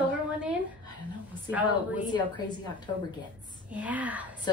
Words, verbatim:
October one in? I don't know. We'll see, how, we'll see how crazy October gets. Yeah. So